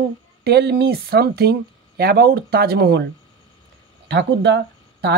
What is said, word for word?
Tell me something about Taj Mahal. ঠাকুরদা